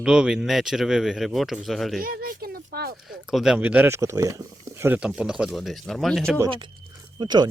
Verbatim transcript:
Чудовий, не червивий грибочок взагалі. Я викину палку. Кладемо в відеречко твоє. Що ти там понаходила десь? Нормальні Нічого. грибочки? Ну чого?